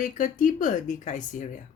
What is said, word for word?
mereka tiba di Kaisaria.